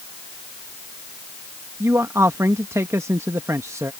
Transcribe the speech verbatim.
You are offering to take us into the French, sir.